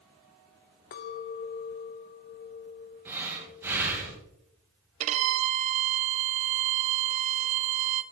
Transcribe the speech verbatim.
(no speech)